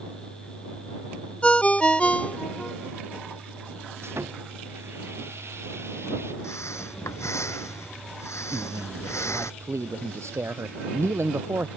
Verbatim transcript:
And then this wife pleaded with him to spare her, kneeling before